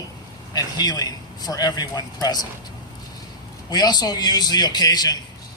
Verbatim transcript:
and healing for everyone present. We also use the occasion